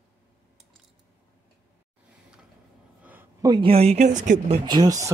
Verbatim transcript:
But yeah, you guys get the gist.